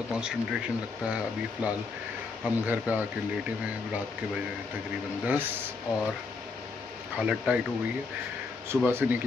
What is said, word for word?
Concentration लगता है। अभी फ़िलहाल हम घर पे आके लेटे हुए हैं, रात के बजे तकरीबन दस और हालत टाइट हो गई है। सुबह से निकले